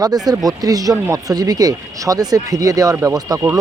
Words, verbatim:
বাংলাদেশের বত্রিশ জন মৎস্যজীবীকে স্বদেশে ফিরিয়ে দেওয়ার ব্যবস্থা করল